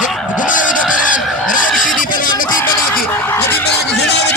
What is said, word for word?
घुमावे तो पहलवान राम सीधी पहलवान नसीब बगा की नसीब बगा की घुमावे